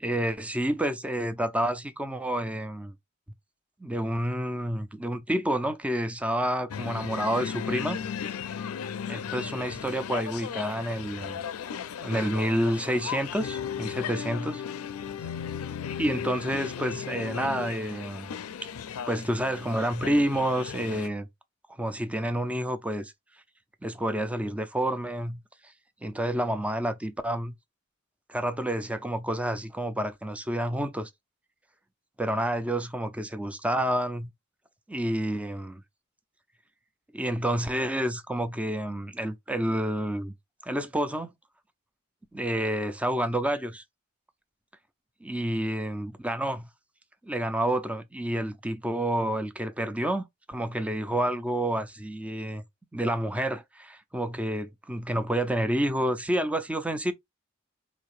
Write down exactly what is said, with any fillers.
Eh, sí, pues eh, trataba así como em, de un, de un tipo, ¿no? Que estaba como enamorado de su prima. Esto es una historia por ahí ubicada en el, en el mil seiscientos, mil setecientos. Y entonces, pues eh, nada, eh, pues tú sabes, como eran primos, eh, como si tienen un hijo, pues les podría salir deforme. Y entonces la mamá de la tipa cada rato le decía como cosas así como para que no estuvieran juntos. Pero nada, ellos como que se gustaban y, y entonces como que mm, el, el, el esposo eh, estaba jugando gallos y ganó, le ganó a otro y el tipo, el que perdió, como que le dijo algo así eh, de la mujer, como que, que no podía tener hijos, sí, algo así ofensivo.